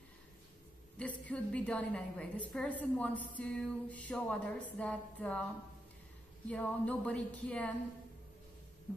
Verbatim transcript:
This could be done in any way. This person wants to show others that, uh, you know, nobody can